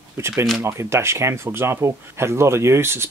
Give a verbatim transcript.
which have been like in dash cams, for example, had a lot of use.